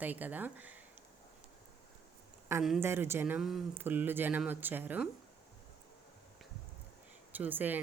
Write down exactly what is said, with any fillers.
వస్తాయి కదా. అందరూ జనం ఫుల్ జనం వచ్చారు చూసేయండి.